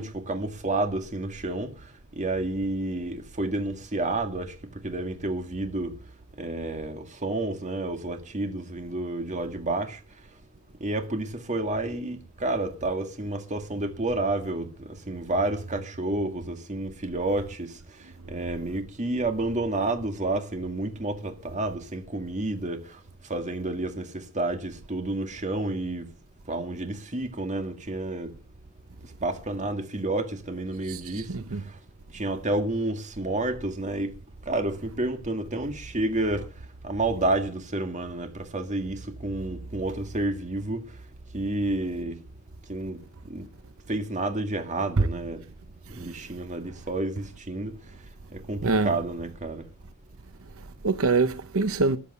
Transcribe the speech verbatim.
tipo, camuflado assim no chão, e aí foi denunciado, acho que porque devem ter ouvido é, os sons, né, os latidos vindo de lá de baixo, e a polícia foi lá e, cara, tava assim uma situação deplorável, assim, vários cachorros, assim, filhotes, é, meio que abandonados lá, sendo muito maltratados, sem comida, fazendo ali as necessidades tudo no chão e onde eles ficam, né? Não tinha espaço para nada, filhotes também no meio disso. Tinha até alguns mortos, né? E, cara, eu fui me perguntando até onde chega a maldade do ser humano, né? Para fazer isso com, com outro ser vivo que, que não fez nada de errado, né? Bichinhos ali só existindo. É complicado, é. né, cara? Pô, cara, eu fico pensando,